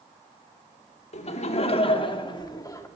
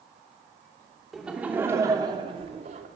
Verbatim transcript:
(no speech)